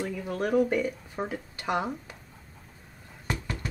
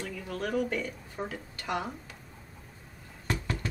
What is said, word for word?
leave a little bit for the top.